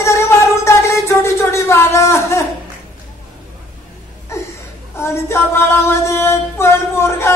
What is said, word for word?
तरी मारून टाकली छोटी छोटी बाळ आणि त्या बाळामध्ये एक पण पोरगा